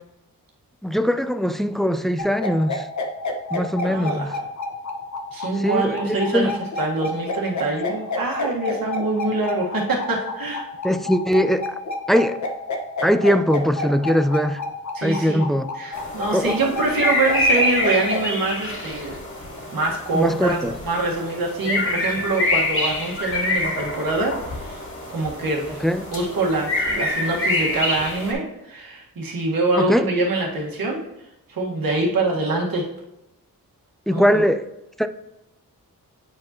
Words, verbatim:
Yo creo que como cinco o seis años, más o menos. Ah, cinco Sí, años, seis años hasta el dos mil treinta y uno. Ay, está muy, muy largo. eh, sí, eh, hay, hay tiempo por si lo quieres ver. Sí, Hay sí. tiempo. No, sí, O- yo prefiero ver series de anime más, este, más más cortas, corto. más resumidas. Sí, por ejemplo, cuando anuncian anime en la temporada, como que ¿Ok? busco las, las sinopsis de cada anime y si veo ¿Ok? algo que me llame la atención, pum, de ahí para adelante. ¿Y cuál? No, eh, está-